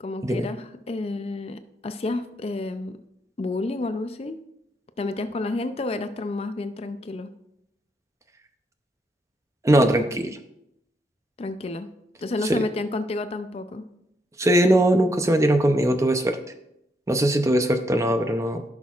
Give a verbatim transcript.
Como que eras, Dime. eh, hacías eh, bullying o algo así. ¿Te metías con la gente o eras tra- más bien tranquilo? No, tranquilo. Tranquilo. Entonces no se Sí. metían contigo tampoco. Sí, no, nunca se metieron conmigo, tuve suerte. No sé si tuve suerte o no, pero no.